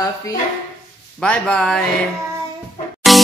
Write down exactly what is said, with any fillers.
Bye bye.